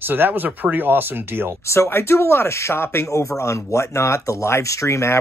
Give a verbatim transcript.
So that was a pretty awesome deal. So I do a lot of shopping over on Whatnot, the live stream app,